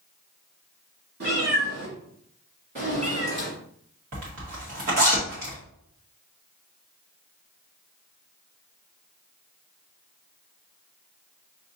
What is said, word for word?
(no speech)